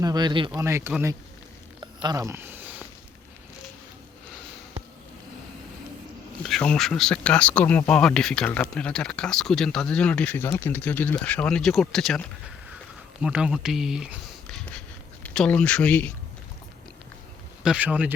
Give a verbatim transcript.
বাইরে অনেক অনেক আরাম। সমস্যা হচ্ছে কাজকর্ম পাওয়া ডিফিকাল্ট। আপনারা যারা কাজ খুঁজেন তাদের জন্য ডিফিকাল্ট, কিন্তু কেউ যদি ব্যবসা বাণিজ্য করতে চান মোটামুটি চলনসই ব্যবসা বাণিজ্য